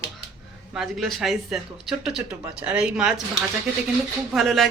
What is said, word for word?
মাছগুলো সাইজ দেখো, ছোট্ট ছোট্ট মাছ। আর এই মাছ ভাজা খেতে কিন্তু খুব ভালো লাগে।